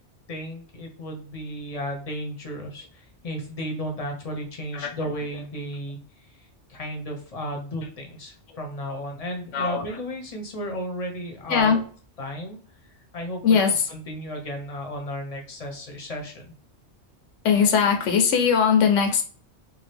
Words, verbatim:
think it would be uh, dangerous if they don't actually change the way they kind of uh, do things from now on. And uh, by the way, since we're already out Yeah. of time, I hope we can Yes. continue again uh, on our next ses- session. Exactly. See you on the next